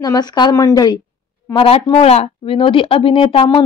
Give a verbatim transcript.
नमस्कार मंडळी, मराठमोळा विनोदी अभिनेता म्हणून